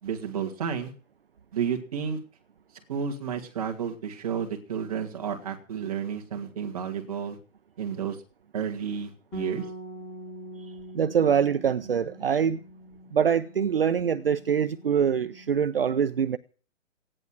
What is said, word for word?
visible sign, do you think schools might struggle to show the children are actually learning something valuable in those early years? That's a valid concern. I, but I think learning at the stage cou- shouldn't always be